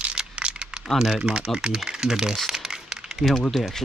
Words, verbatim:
I know it might not be the best. You know, we'll do actually.